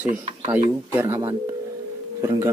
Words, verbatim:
sih kayu biar aman, biar enggak